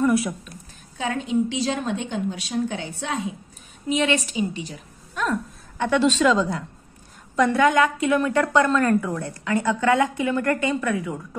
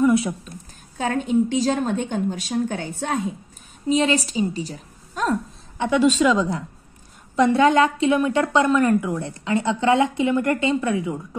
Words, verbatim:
म्हणू शकतो, कारण इंटिजरमध्ये कन्व्हर्शन करायचं आहे. Nearest integer. हां, आता दुसरं बघा. पंधरा लाख किलोमीटर परमनंट रोड आहेत आणि अकरा लाख किलोमीटर टेम्पररी रोड.